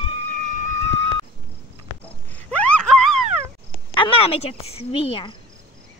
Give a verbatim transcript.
A máme ťa, svinia.